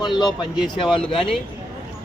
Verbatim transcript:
లో పనిచేసే వాళ్ళు కానీ